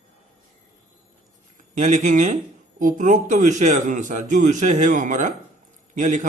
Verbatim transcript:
यहाँ लिखेंगे उपरोक्त विषय अनुसार, जो विषय है वो हमारा यहाँ लिखा